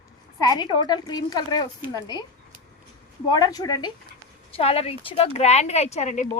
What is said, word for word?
Sari total cream కలరే వస్తుందండి. Border చూడండి చాలా రిచ్గా గ్రాండ్గా ఇచ్చారండి.